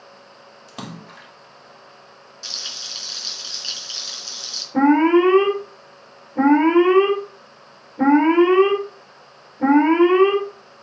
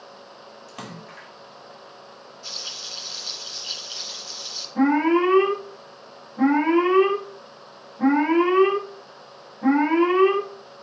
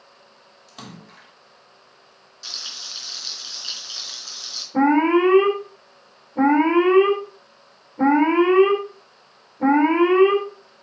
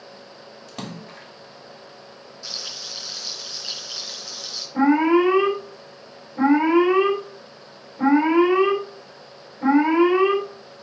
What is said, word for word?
(no speech)